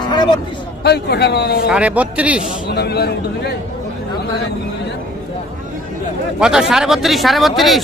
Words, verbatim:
সাড়ে বত্রিশ কত? সাড়ে বত্রিশ সাড়ে বত্রিশ